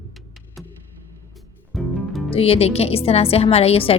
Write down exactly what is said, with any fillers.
तो ये देखें इस तरह से हमारा ये सेट